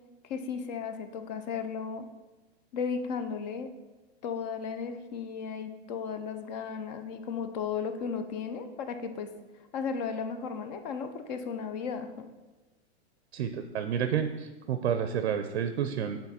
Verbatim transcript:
que si se hace, toca hacerlo dedicándole toda la energía y todas las ganas y como todo lo que uno tiene para que pues hacerlo de la mejor manera, ¿no? Porque es una vida. Sí, total. Mira que como para cerrar esta discusión,